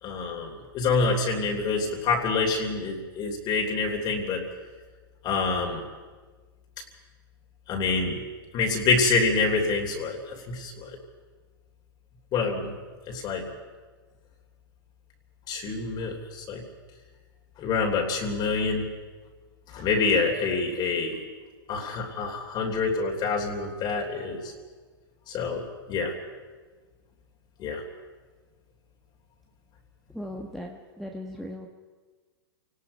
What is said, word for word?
Um, it's only like certain neighborhoods. The population is, is big and everything, but um, I mean, I mean, it's a big city and everything. So I, I think it's what, whatever. It's like two mil. It's like around about two million, maybe a a a, a hundredth or a thousandth of that is. So yeah, yeah. Well, that that is real.